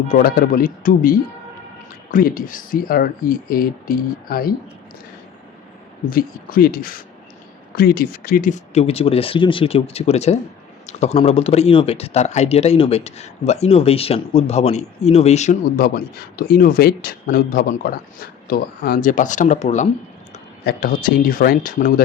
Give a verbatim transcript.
Broad আকারে বলি, two be creative, C R E A T I V, creative. Creative creative কেউ কিছু করেছে, সৃজনশীল কেউ কিছু করেছে, তখন আমরা বলতে পারি ইনোভেট, তার আইডিয়াটা ইনোভেট, বা ইনোভেশন উদ্ভাবনী, ইনোভেশন উদ্ভাবনী। তো ইনোভেট মানে উদ্ভাবন করা। তো যে পাঁচটা আমরা পড়লাম, একটা হচ্ছে ইনডিফারেন্ট মানে